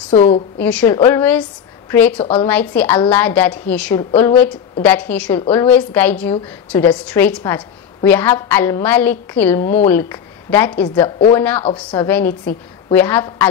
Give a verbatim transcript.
So you should always pray to Almighty Allah that he should always that he should always guide you to the straight path. We have Al-Malik al-Mulk, that is the owner of sovereignty. We have